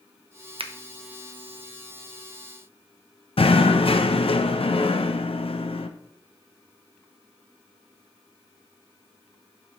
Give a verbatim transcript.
(no speech)